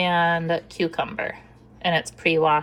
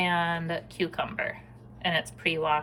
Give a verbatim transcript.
and cucumber, and it's pre-washed.